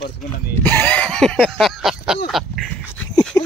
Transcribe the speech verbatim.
పడుచుకున్నా